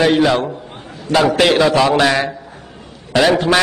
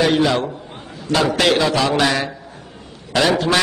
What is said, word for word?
đây lâu đằng tệ nó thằng nè anh em